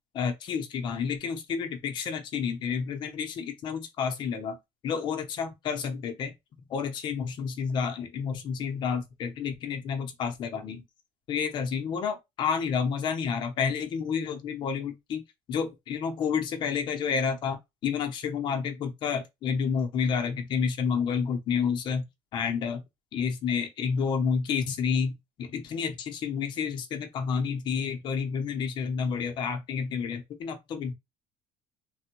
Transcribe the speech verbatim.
अ, थी उसकी कहानी, लेकिन उसकी भी डिपिक्शन अच्छी नहीं थी, रिप्रेजेंटेशन इतना कुछ खास नहीं लगा। लोग और अच्छा कर सकते थे, और अच्छे इमोशनल सीन्स डा इमोशनल सीन्स डाल सकते थे, लेकिन इतना कुछ खास लगा नहीं। तो ये था सीन, वो ना आ नहीं रहा, मज़ा नहीं आ रहा। पहले की मूवीज़ होती थी बॉलीवुड की, जो यू नो कोविड से पहले का जो एरा था, इवन अक्षय कुमार के खुद का ये जो मूवीज़ आ रखी थी, mission Mangal, good news and ये इसने एक दो और मूवी, केसरी, ये इतनी अच्छी-अच्छी मूवी थी जिसके अंदर कहानी थी, एक रिप्रेजेंटेशन इतना बढ़िया था, एक्टिंग इतनी बढ़िया थी, लेकिन अब तो बिल्कुल